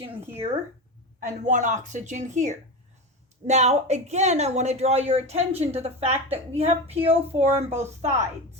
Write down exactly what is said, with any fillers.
here and one oxygen here. Now, again, I want to draw your attention to the fact that we have P O four on both sides.